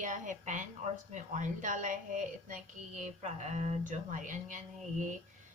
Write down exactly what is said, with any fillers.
किया है पैन और इसमें ऑयल डाला है इतना कि ये जो हमारी अनियन है ये